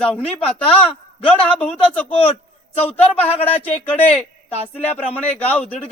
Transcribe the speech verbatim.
जाऊनी पाता गड हा बहुता चकोट, चौतर पहागडाचे कडे, तासल्याप्रमाणे गाव दीड